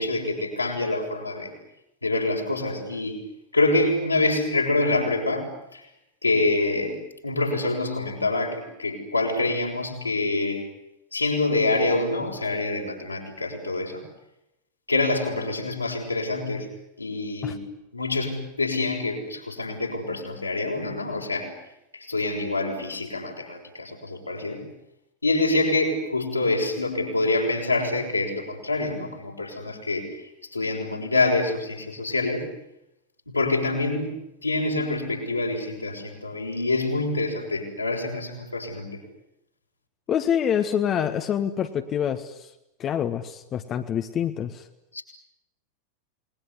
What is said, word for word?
hecho de que te cambia la forma de, de ver las cosas. Y creo que una vez recuerdo la prepa que un profesor nos comentaba que, que cuál creíamos que siendo de área uno, o sea, de matemáticas y todo eso, que eran las conversaciones más interesantes. Y muchos decían que pues, justamente con personas de área uno, ¿no? O sea, que estudian igual física, matemáticas o cosas parecidas. Y él decía que justo es lo que podría pensarse que es lo contrario, ¿no? Con personas que estudian humanidades o ciencias sociales, porque también tienen esa perspectiva distinta, ¿no? Y es muy interesante, la verdad es que es fascinante. Pues sí, es una, son perspectivas, claro, bastante distintas.